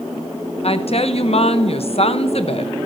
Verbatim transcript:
I tell you, man, your son's the best.